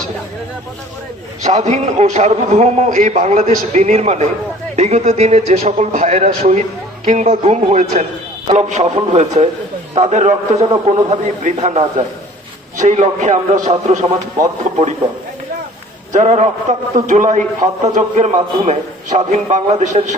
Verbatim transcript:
স্বাধীন ও সার্বভৌম এই বাংলাদেশ বিনির্মাণে বিগত দিনে যে সকল ভাইয়েরা শহীদ কিংবা গুম হয়েছেন, সব সফল হয়েছে, তাদের রক্ত যেন কোনোভাবেই বৃথা না যায়, সেই লক্ষ্যে আমরা ছাত্র সমাজ বদ্ধপরিকর। যারা রক্তাক্ত জুলাই হত্যাযজ্ঞের মাধ্যমে স্বাধীন বাংলাদেশের